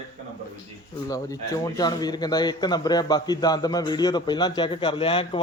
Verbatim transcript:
ਇੱਕ ਨੰਬਰ ਵੀਰ ਜੀ। ਲਓ ਜੀ ਚੋਣ ਚਾਣ ਵੀਰ ਕਹਿੰਦਾ ਇੱਕ ਨੰਬਰ ਆ। ਬਾਕੀ ਦੰਦ ਮੈਂ ਵੀਡੀਓ ਤੋਂ ਪਹਿਲਾਂ ਚੈੱਕ ਕਰ ਲਿਆ।